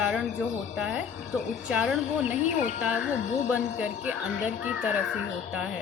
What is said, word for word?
उच्चारण जो होता है तो उच्चारण वो नहीं होता, वो मुंह बंद करके अंदर की तरफ ही होता है।